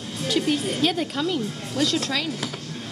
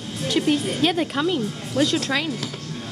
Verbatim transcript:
Chippy. Yeah, they're coming. Where's your train?